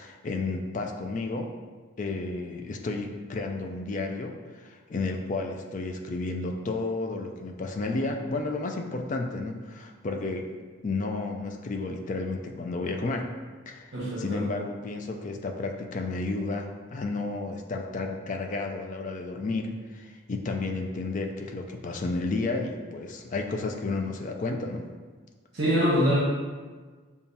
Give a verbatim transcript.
en paz conmigo. Eh, estoy creando un diario en el cual estoy escribiendo todo lo que me pasa en el día. Bueno, lo más importante, ¿no? Porque no, no escribo literalmente cuando voy a comer. Sin Perfecto. embargo, pienso que esta práctica me ayuda a no estar tan cargado a la hora de dormir y también entender qué es lo que pasó en el día y pues hay cosas que uno no se da cuenta, ¿no? Sí, no, total.